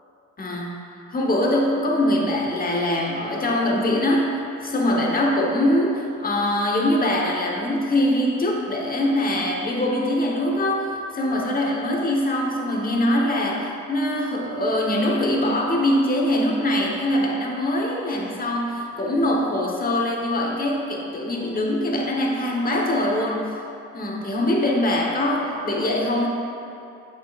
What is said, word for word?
À, hôm bữa tôi cũng có một người bạn là làm ở trong bệnh viện á, xong rồi bạn đó cũng ờ, giống như bà nè, là muốn thi viên chức để mà đi vô biên chế nhà nước á, xong rồi sau đó bạn mới thi xong, xong rồi nghe nói là nó ờ, nhà nước hủy bỏ cái biên chế nhà nước này, thế là bạn đó mới làm xong cũng nộp hồ sơ lên như vậy, cái, cái tự nhiên bị đứng, cái bạn đó đang than quá trời luôn. Ừ, thì không biết bên bà có bị vậy không?